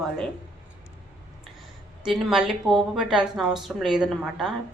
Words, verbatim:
దీన్ని మళ్ళీ పోపు పెట్టాల్సిన అవసరం లేదన్నమాట.